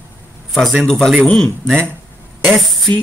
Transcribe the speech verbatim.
fazendo valer um, né? F